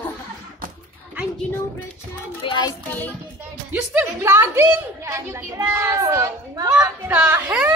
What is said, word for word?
And you know, Gretchen, V I P. You still vlogging? Yeah, and you give us. What the hell?